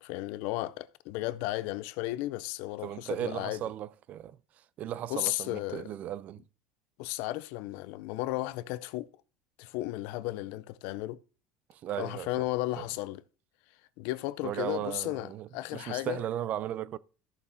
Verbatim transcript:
فاهمني؟ اللي هو بجد عادي، يعني مش فارق لي، بس هو لو طب انت ايه كسر اللي عادي. حصل لك؟ ايه اللي حصل بص عشان تقلب القلب ده؟ بص عارف لما لما مرة واحدة كده تفوق تفوق من الهبل اللي انت بتعمله. انا ايوه حرفيا هو ده اللي فهمت. حصل لي. جه فترة راجع كده، بص انا وانا اخر مش مستاهل حاجة. اللي انا بعمله ده كله.